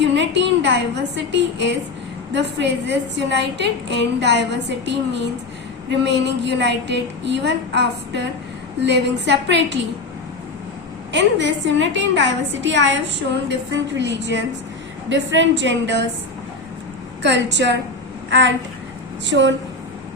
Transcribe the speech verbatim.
Unity in diversity is the phrases united in diversity means remaining united even after living separately. In this unity in diversity, I have shown different religions, different genders, culture, and shown